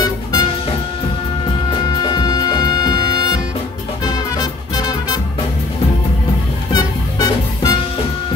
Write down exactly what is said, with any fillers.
(no speech)